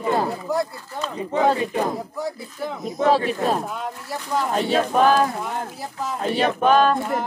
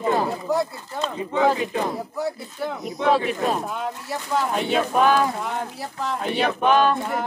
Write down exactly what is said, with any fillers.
எப்போ கிட்டும் எப்போ கிட்டும் இப்போ கிட்டும் சாமியப்பா ஐயப்பா சாமியப்பா ஐயப்பா